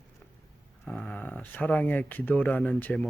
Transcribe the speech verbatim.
아, 사랑의 기도라는 제목